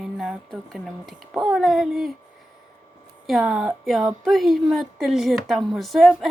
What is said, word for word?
natuke muidugi pooleli ja, ja põhimõtteliselt ammu sööb